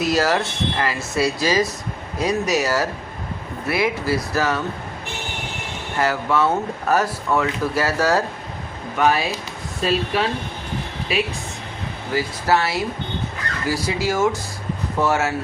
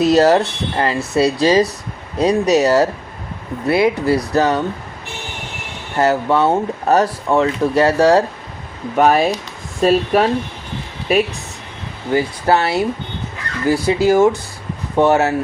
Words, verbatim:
seers and sages in their great wisdom have bound us all together by silken ticks which time vicissitudes for an